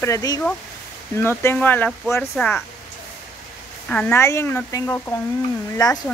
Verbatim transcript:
predigo, no tengo a la fuerza a nadie, no tengo con un lazo